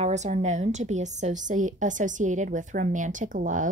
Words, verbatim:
Flowers are known to be associ- associated with romantic love